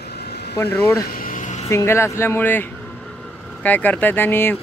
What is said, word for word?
पण road single असल्यामुळे काय करता येत आणि